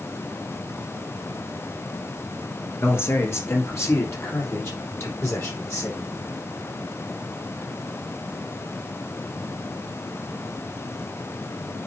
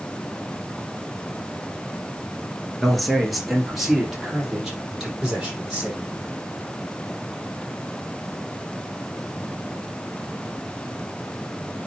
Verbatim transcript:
Belisarius then proceeded to Carthage and took possession of the city.